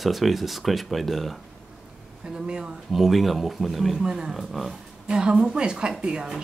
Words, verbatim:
Suspect is a scratch by the by the male. Uh. Moving a movement. I mean. Movement. Uh. Uh, uh. Yeah, her movement is quite big. Uh,